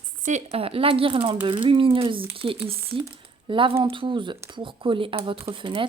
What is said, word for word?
c'est euh, la guirlande lumineuse qui est ici, la ventouse pour coller à votre fenêtre